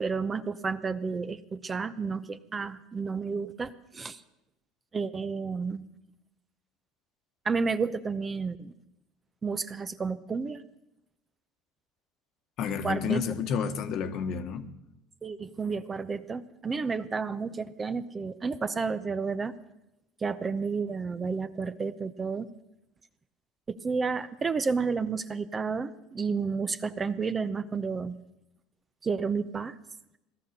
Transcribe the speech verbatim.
pero es más por falta de escuchar, no que, ah, no me gusta. Eh, a mí me gusta también músicas así como cumbia. Ah, en Argentina cuarteto. Se escucha bastante la cumbia, ¿no? Sí, cumbia cuarteto. A mí no me gustaba mucho este año, que año pasado, es verdad, que aprendí a bailar cuarteto y todo. Y que ya, creo que soy más de la música agitada y música tranquila, además cuando quiero mi paz.